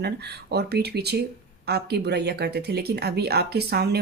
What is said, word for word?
और पीठ पीछे आपकी बुराइयां करते थे, लेकिन अभी आपके सामने